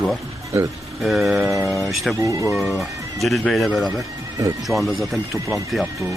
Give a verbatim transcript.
var. Evet. Ee, işte bu e, Celil Bey ile beraber evet. Şu anda zaten bir toplantı yaptı o.